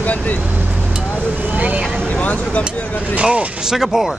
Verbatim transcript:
Country. He wants to come to your country. Oh, Singapore.